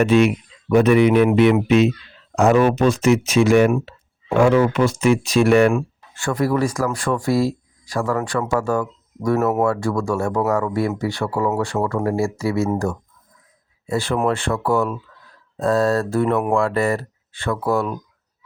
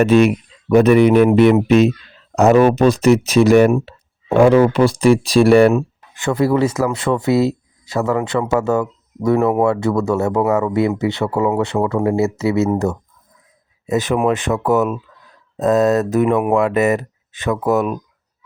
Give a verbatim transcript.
গদের union BNP. আরও উপস্থিত ছিলেন আরও উপস্থিত ছিলেন শফিকুল ইসলাম শফি, সাধারণ সম্পাদক দুই নং ওয়ার্ড যুবদল এবং আরও বিএনপির সকল অঙ্গ সংগঠনের নেতৃবৃন্দ। এ সময় সকল দুই নং ওয়ার্ডের সকল